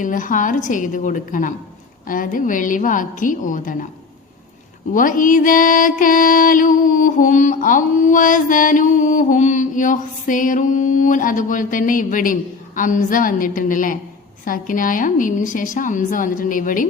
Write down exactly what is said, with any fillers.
ഇൽഹാർ ചെയ്ത് കൊടുക്കണം, അതായത് വെളിവാക്കി ഓതണം. وَإِذَا كَالُوهُمْ أَوْ وَزَنُوهُمْ يُخْسِرُونَ. അതുപോലെ തന്നെ ഇവിടെയും അംസ വന്നിട്ടുണ്ട് അല്ലേ, സാക്കിനായ മീമിന് ശേഷം അംസ വന്നിട്ടുണ്ട്. ഇവിടെയും